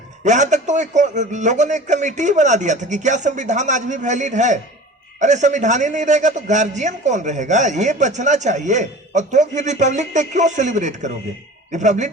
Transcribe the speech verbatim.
यहाँ तक तो एक लोगों ने एक कमेटी बना दिया था कि क्या संविधान आज भी वैलिड है। अरे संविधान ही नहीं रहेगा तो गार्जियन कौन रहेगा, ये बचना चाहिए। और तो फिर रिपब्लिक डे क्यों सेलिब्रेट करोगे? रिपब्लिक